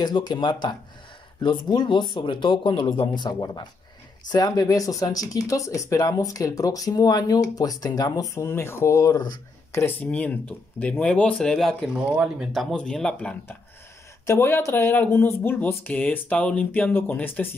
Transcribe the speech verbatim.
que es lo que mata los bulbos, sobre todo cuando los vamos a guardar. Sean bebés o sean chiquitos, esperamos que el próximo año pues tengamos un mejor crecimiento. De nuevo, se debe a que no alimentamos bien la planta. Te voy a traer algunos bulbos que he estado limpiando con este sistema.